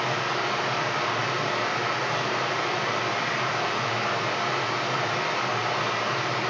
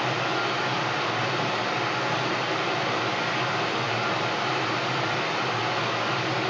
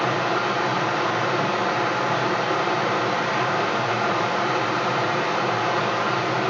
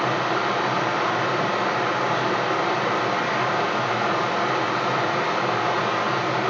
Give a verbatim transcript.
(no speech)